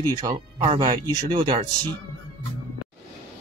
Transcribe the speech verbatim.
里程二百一十六点七。